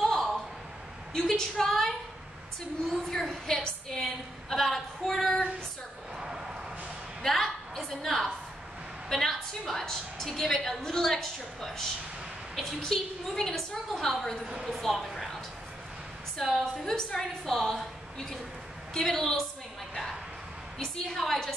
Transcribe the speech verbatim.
fall, you can try to move your hips in about a quarter circle. That is enough, but not too much, to give it a little extra push. If you keep moving in a circle, however, the hoop will fall on the ground. So if the hoop's starting to fall, you can give it a little swing like that. You see how I just